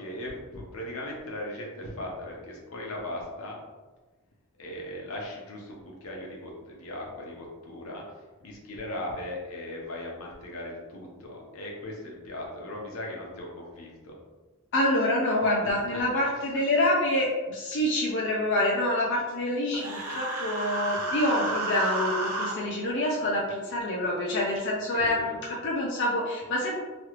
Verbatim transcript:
E praticamente la ricetta è fatta perché scoli la pasta, e lasci giusto un cucchiaio di, cot- di acqua di cottura, mischi le rape e vai a mantecare il tutto. E questo è il piatto, però mi sa che non ti ho convinto. Allora, no, guarda, nella parte delle rape sì ci potrei provare, no, la parte delle alici purtroppo io ho un problema con queste alici, non riesco ad apprezzarle proprio, cioè nel senso è, ha proprio un sapore, ma se